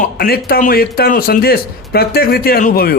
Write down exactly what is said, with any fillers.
અનેકતામાં એકતાનો સંદેશ પ્રત્યેક રીતે અનુભવ્યો.